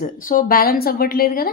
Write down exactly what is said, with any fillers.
So balance అవ్వట్లేదు కదా.